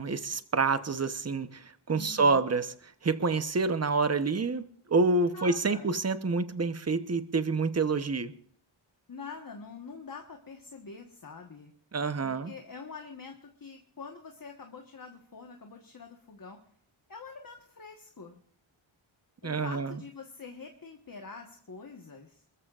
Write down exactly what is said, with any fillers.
esses pratos, assim, com sobras, reconheceram na hora ali, ou foi cem por Nada. cento muito bem feito e teve muito elogio? Nada, não não dá para perceber, sabe. Porque Aham. é um alimento que quando você acabou de tirar do forno, acabou de tirar do fogão, é um alimento fresco. O fato de Aham. você retemperar as coisas